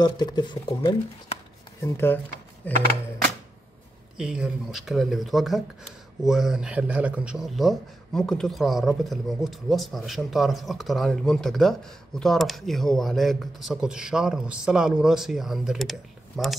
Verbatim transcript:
تقدر تكتب في الكومنت انت اه ايه المشكلة اللي بتواجهك ونحلها لك ان شاء الله. ممكن تدخل على الرابط اللي موجود في الوصف علشان تعرف اكتر عن المنتج ده وتعرف ايه هو علاج تساقط الشعر والصلع الوراثي عند الرجال. مع السلامة.